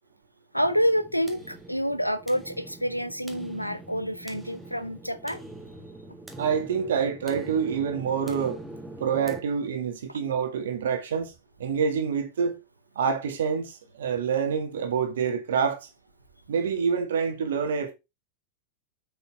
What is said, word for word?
How do you think you would approach experiencing Marco differently from Japan? I think I try to even more uh, proactive in seeking out interactions, engaging with artisans, uh, learning about their crafts, maybe even trying to learn a